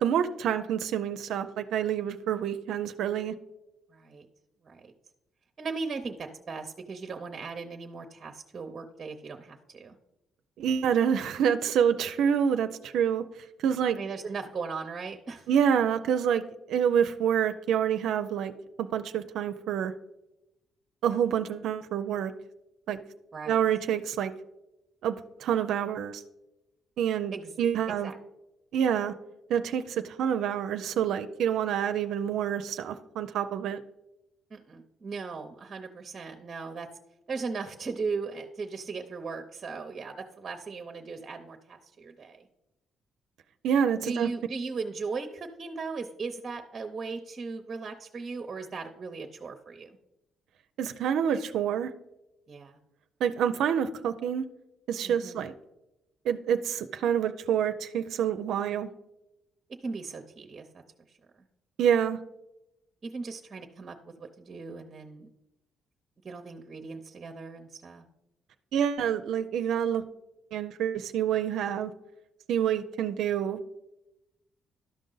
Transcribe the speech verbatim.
the more time consuming stuff, like, I leave it for weekends, really. Right, right. And I mean, I think that's best because you don't wanna add in any more tasks to a workday if you don't have to. Yeah, that that's so true, that's true. Cause I mean, like there's enough going on, right? yeah, cause like, eh, with work, you already have, like, a bunch of time for a whole bunch of time for work. Like, that Right. already takes, like, a p ton of hours, and Ex you have exact yeah, that takes a ton of hours, so, like, you don't wanna add even more stuff on top of it. Mm-mm. No, one hundred percent. No, that's there's enough to do, eh, to just to get through work, so, yeah, that's the last thing you wanna do is add more tasks to your day. Yeah, that's Do you do definitely you enjoy cooking, though? Is is that a way to relax for you, or is that really a chore for you? it's kind of a chore. Yeah. Like, I'm fine with cooking, it's just, Mhm. like, it it's kind of a chore, it takes a while. It can be so tedious, that's for sure. Yeah. Even just trying to come up with what to do and then get all the ingredients together and stuff. Yeah, like, you gotta look and see what you have, see what you can do.